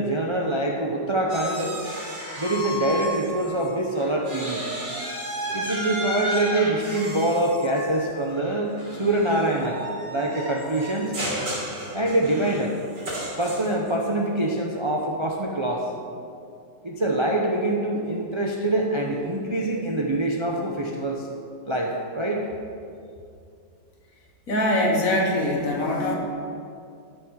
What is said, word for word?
journal like Uttarakhand, there is a direct influence of this solar event. It will provide like a distinct ball of gases from the Surya Narayana, like a conclusions and a divider, person, personifications of cosmic laws. It's a light begin to interested and increasing in the duration of festival's life, right? Yeah, exactly. The lot of